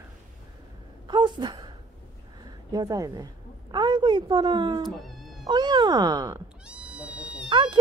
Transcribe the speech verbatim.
카오스다. 여자애네. 아이고 이뻐라. 어야. 아